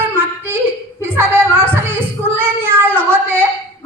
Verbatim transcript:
মাতৃ হিচাপে ল'ৰা ছোৱালী স্কুললৈ নিয়াৰ লগতে